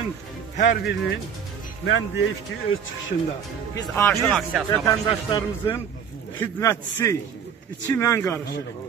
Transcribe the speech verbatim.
Hər birinin mən deyib ki, öz çıxışında biz vətəndaşlarımızın xidmətçisi, içi mən qarışıq.